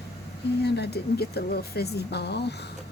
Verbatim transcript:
And I didn't get the little fizzy ball.